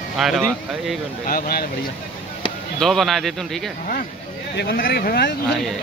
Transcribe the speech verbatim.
एक दो बना दे तुम, ठीक है? हाँ, ये बंद करके फिर बना दे तुम।